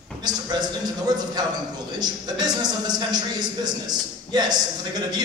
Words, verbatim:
Mister President, in the words of Calvin Coolidge, the business of this country is business. Yes, and for the good of you.